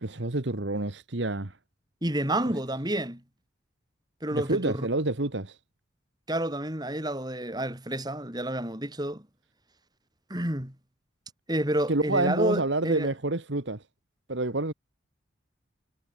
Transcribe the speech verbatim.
Los helados de turrón, hostia. Y de mango también. Pero De los de frutas, turrón. helados de frutas. Claro, también hay helado de. A ver, fresa, ya lo habíamos dicho. Eh, Que pero luego el también podemos helado. hablar de el- mejores frutas. Pero igual